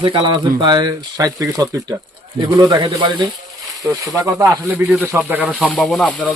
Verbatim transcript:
Colour আছে প্রায় ষাট থেকে সত্তরটা, এগুলো দেখাতে পারিনি। তো সোজা কথা, আসলে ভিডিওতে সব দেখানো সম্ভব না। আপনারা